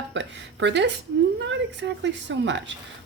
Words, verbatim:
but for this, not exactly so much.